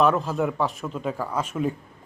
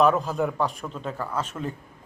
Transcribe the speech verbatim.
বারো হাজার পাঁচশত টাকা আসলে